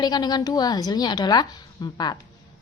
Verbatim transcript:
Kalikan dengan dua, hasilnya adalah empat.